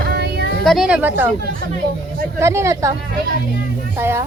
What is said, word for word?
Kanina ba to? Kanina to? Saya?